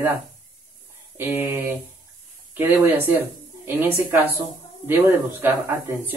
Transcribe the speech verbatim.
edad. Eh, ¿Qué debo de hacer? En ese caso, debo de buscar atención.